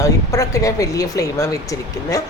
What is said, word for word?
ഇപ്പോഴൊക്കെ ഞാൻ വലിയ ഫ്ലെയിമാണ് വെച്ചിരിക്കുന്നത്.